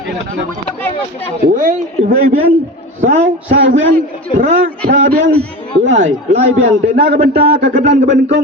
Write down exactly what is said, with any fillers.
Với về biên sao sao biên ra ra biên lại lại biên để na cái bên ta cái cái đàn cái bên công